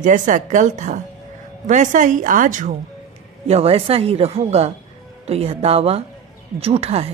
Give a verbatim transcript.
जैसा कल था वैसा ही आज हूँ या वैसा ही रहूँगा तो यह दावा झूठा है।